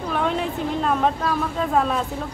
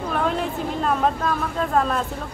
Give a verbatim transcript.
সিমের নাম্বারটা আমার কাছে জানা ছিল